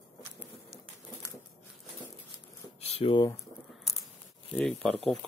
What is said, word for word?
Все. И парковка